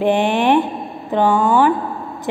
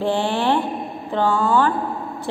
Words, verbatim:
બે ત્રણ